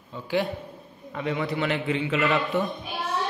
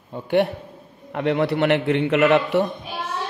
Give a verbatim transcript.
Okay, આ બેમાંથી મને ગ્રીન કલર આપતો.